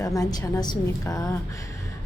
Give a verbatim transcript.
많지 않았습니까?